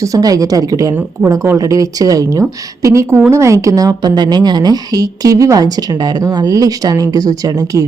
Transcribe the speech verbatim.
ദിവസം കഴിഞ്ഞിട്ടായിരിക്കും ഞാൻ കൂണൊക്കെ ഓൾറെഡി വെച്ച് കഴിഞ്ഞു. പിന്നെ ഈ കൂണ് വാങ്ങിക്കുന്നതിനൊപ്പം തന്നെ ഞാൻ ഈ കിവി വാങ്ങിച്ചിട്ടുണ്ടായിരുന്നു. നല്ല ഇഷ്ടമാണ് എനിക്ക് സൂചിച്ചാണ് കിവി.